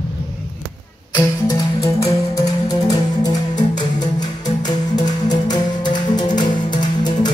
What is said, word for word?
(no speech)